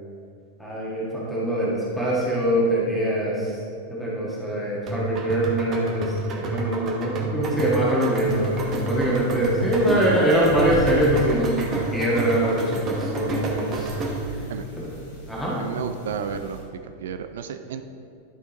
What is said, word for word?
Hay El fantasma del espacio, tenías, ¿qué otra cosa? Eh, Harvey Birdman, este, no, no, no, no, no se llamaba Harvey Birdman, pero básicamente, sí, era- eran varias series así, los Picapiedra, los Supersónicos, A mí, etcétera. a mí Ajá. me gustaba ver los Picapiedra. No sé, en-